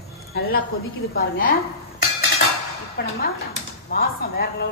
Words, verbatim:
நல்லா கொதிக்குது பாருங்க. இப்போ நம்ம வாசம் வேற லெவல்.